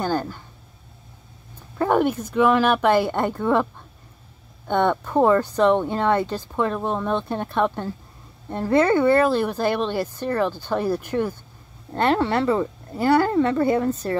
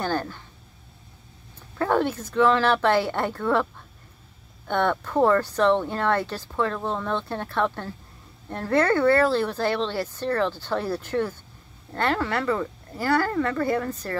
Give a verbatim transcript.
in it. Probably because growing up, I, I grew up uh, poor, so, you know, I just poured a little milk in a cup, and, and very rarely was I able to get cereal, to tell you the truth. And I don't remember, you know, I don't remember having cereal.